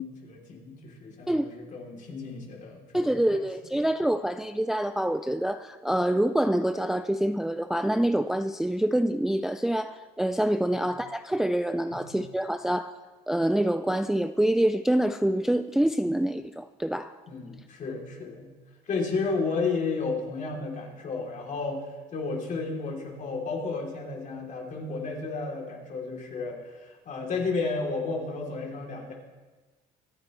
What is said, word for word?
这个经就是相当于是更亲近一些的对对对对对，其实在这种环境之下的话，我觉得，呃，如果能够交到知心朋友的话，那那种关系其实是更紧密的。虽然，呃，相比国内啊，大家看着热热闹闹，其实好像，呃，那种关系也不一定是真的出于真真心的那一种，对吧？嗯，是是的，对，其实我也有同样的感受。然后就我去了英国之后，包括现在在加拿大，跟国内最大的感受就是，呃，在这边我跟我朋友总结成两点。